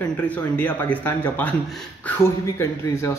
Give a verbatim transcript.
country, so India, Pakistan, Japan, कोई भी countries है